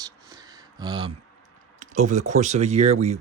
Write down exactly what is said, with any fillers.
Um, over the course of a year, we